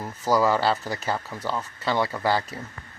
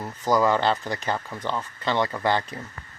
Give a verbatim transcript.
flow out after the cap comes off, kind of like a vacuum.